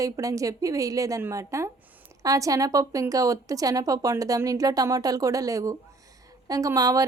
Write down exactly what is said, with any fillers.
ఇప్పుడు అని చెప్పి వేయలేదన్నమాట. ఆ శనగపప్పు ఇంకా ఒత్తు శనగపప్పు వండుదామని ఇంట్లో టమాటాలు కూడా లేవు. ఇంకా మా వారు